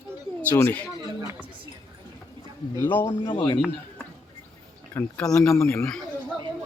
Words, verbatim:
จูนี่ร้อนก็มาเห็นกันกันลังก็มาเห็น